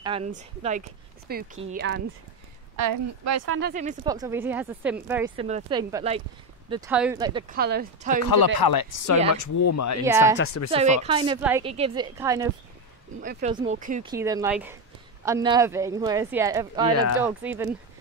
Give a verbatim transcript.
and like spooky, and um, whereas Fantastic Mister Fox obviously has a sim very similar thing, but like the tone, like the colour tones, the colour palette's so yeah. much warmer in yeah. Fantastic Mister So Fox. So it kind of like it gives it kind of it feels more kooky than like unnerving. Whereas yeah, Isle yeah. of Dogs, even